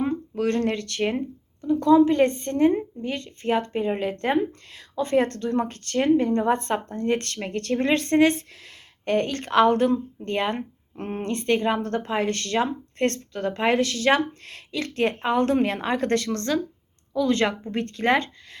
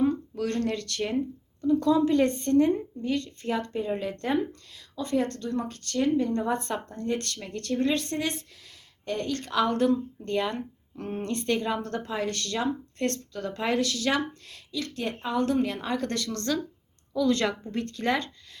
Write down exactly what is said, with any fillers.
Bu ürünler için. Bunun komplesinin bir fiyat belirledim. O fiyatı duymak için benimle WhatsApp'tan iletişime geçebilirsiniz. Ee, ilk aldım diyen Instagram'da da paylaşacağım. Facebook'ta da paylaşacağım. İlk diye aldım diyen arkadaşımızın olacak bu bitkiler.